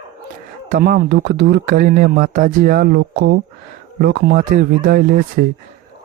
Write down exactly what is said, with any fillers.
તમામ દુઃખ દૂર કરીને માતાજી આ લોકો લોકમાંથી વિદાય લે છે